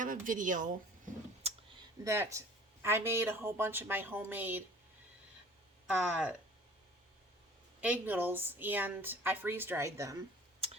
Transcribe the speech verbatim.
have a video that I made a whole bunch of my homemade uh, egg noodles, and I freeze dried them.